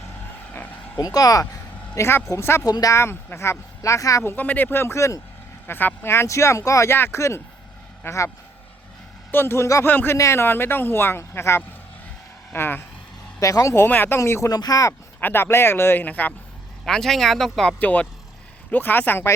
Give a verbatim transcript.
ผมก็นี่ครับผมซับผมดำนะครับราคาผมก็ไม่ได้เพิ่มขึ้นนะครับงานเชื่อมก็ยากขึ้นนะครับต้นทุนก็เพิ่มขึ้นแน่นอนไม่ต้องห่วงนะครับอ่าแต่ของผมอ่ะต้องมีคุณภาพอันดับแรกเลยนะครับการใช้งานต้องตอบโจทย์ลูกค้าสั่งไป